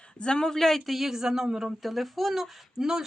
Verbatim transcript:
Замовляйте їх за номером телефону нуль